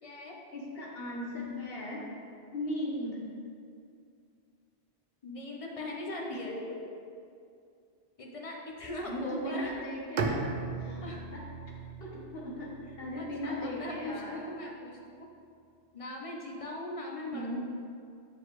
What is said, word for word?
क्या है? इसका आंसर है नींद। नींद पहनी जाती है? इतना इतना ओवर देखे। अरे बिना देखे यार। मैं पूछती हूँ, ना मैं जीता हूँ ना मैं मरती हूँ,